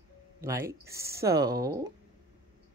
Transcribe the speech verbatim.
like so.